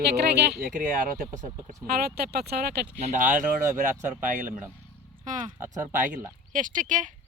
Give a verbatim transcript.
ಎಕರೆಗೆ ಎಕರೆಗೆ ಅರವತ್ತು ಎಪ್ಪತ್ತು ಸಾವಿರ ರೂಪಾಯಿ ಖರ್ಚು ಮಾಡಿ ಅರವತ್ತು ಎಪ್ಪತ್ತು ಸಾವಿರ ಖರ್ಚು. ನಂದು ಆಲ್ ರೋಡ್ ಬೇರೆ ಹತ್ತು ಸಾವಿರ ರೂಪಾಯಿ ಆಗಿಲ್ಲ ಮೇಡಮ್. ಹಾಂ ಹತ್ತು ಸಾವಿರ ರೂಪಾಯಿ ಆಗಿಲ್ಲ. ಎಷ್ಟಕ್ಕೆ?